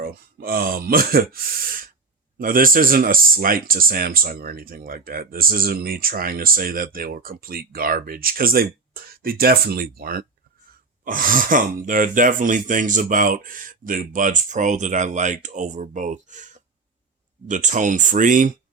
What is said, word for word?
bro. Um, now, this isn't a slight to Samsung or anything like that. This isn't me trying to say that they were complete garbage, because they they definitely weren't. Um, there are definitely things about the Buds Pro that I liked over both the Tone Free